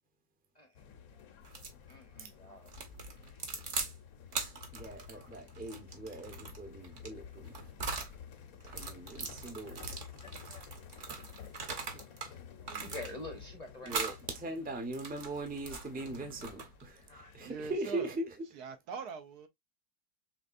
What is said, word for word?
They're at that age where everybody is bulletproof. I mean, it's slow. You better look, she about to run yeah, ten down. You remember when he used to be invincible? Yeah, sure. See, I thought I would.